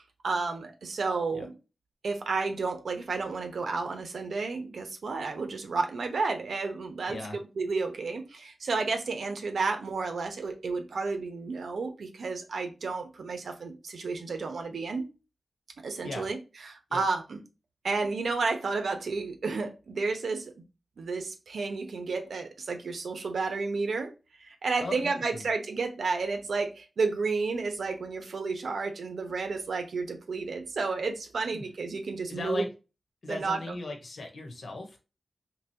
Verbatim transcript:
Um, so Yep. if I don't like, if I don't wanna go out on a Sunday, guess what? I will just rot in my bed, and that's Yeah. completely okay. So I guess to answer that more or less, it would it would probably be no, because I don't put myself in situations I don't wanna be in, Yeah. essentially. Yep. Um, and you know what I thought about too? There's this this pin you can get that's like your social battery meter, and I Oh, think I might interesting. start to get that, and it's like the green is like when you're fully charged, and the red is like you're depleted. So it's funny because you can just Is that move like is the that something knob. you, like, set yourself?